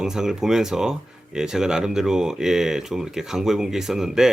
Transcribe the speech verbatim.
영상을 보면서 예, 제가 나름대로 예, 좀 이렇게 강구해 본 게 있었는데